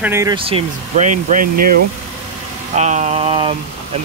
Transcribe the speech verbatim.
alternator seems brand brand new. Um, and